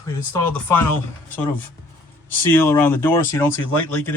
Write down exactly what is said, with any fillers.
We've installed the final sort of seal around the door so you don't see light leaking